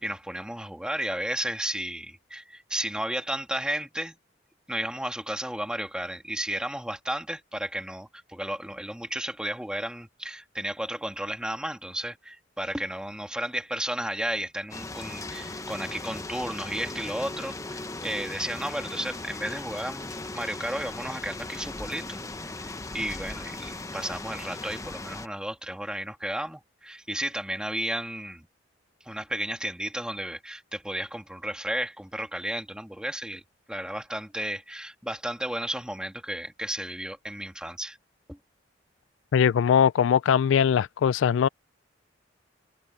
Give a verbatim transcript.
y nos poníamos a jugar y a veces si, si no había tanta gente, nos íbamos a su casa a jugar Mario Kart. Y si éramos bastantes, para que no, porque lo, lo, lo mucho se podía jugar, eran, tenía cuatro controles nada más, entonces para que no, no fueran diez personas allá y estén un, con, con aquí con turnos y esto y lo otro, eh, decían, no, pero entonces en vez de jugar Mario Kart hoy, vámonos a quedarnos aquí futbolito. Y bueno, y pasamos el rato ahí, por lo menos unas dos, tres horas ahí nos quedamos. Y sí, también habían unas pequeñas tienditas donde te podías comprar un refresco, un perro caliente, una hamburguesa y la verdad bastante, bastante bueno esos momentos que, que se vivió en mi infancia. Oye, cómo, cómo cambian las cosas, ¿no?